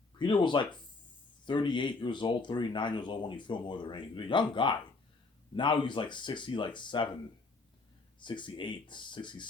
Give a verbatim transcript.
Peter was like thirty-eight years old, thirty-nine years old when he filmed Lord of the Rings. He was a young guy. Now he's like sixty, like seven, sixty-eight, sixty,